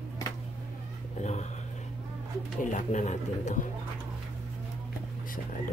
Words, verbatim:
Ano, i-lock na natin to sa